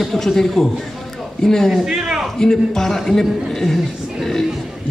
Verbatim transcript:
από το εξωτερικό. Είναι, είναι, παρα, είναι ε, ε,